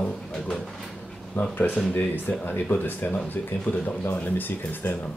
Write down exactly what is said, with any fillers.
I go. Now present day is that unable to stand up. Is it? Can you put the dog down and let me see can stand up?